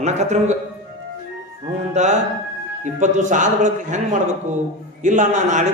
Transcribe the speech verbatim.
ಅನ್ನಕತ್ರ ನಮ್ಗೆ ಮುಂದ ಇಪ್ಪತ್ತು ದಿವಸ ಆದ ಬಳಿಕ ಹೆಂಗೆ ಮಾಡಬೇಕು ಇಲ್ಲ ನಾನು ಆಡಿ